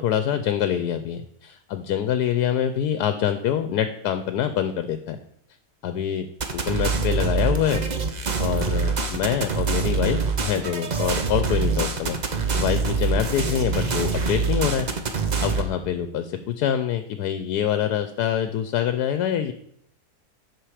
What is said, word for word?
थोड़ा-सा जंगल एरिया भी है। अब जंगल एरिया में भी आप जानते हो नेट काम करना बंद कर देता है। अभी गूगल मैप पे लगाया हुआ है और मैं और मेरी वाइफ़ हैं दोनों और और कोई नहीं था उस समय। वाइफ़ नीचे मैप देख रही है बट वो अपडेट नहीं हो रहा है। अब वहाँ पे लोकल से पूछा हमने कि भाई ये वाला रास्ता दूधसागर जाएगा या ये